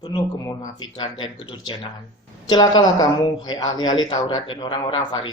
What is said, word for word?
penuh kemunafikan dan kedurjanaan. Celakalah kamu, hai ahli-ahli Taurat dan orang-orang Farisi,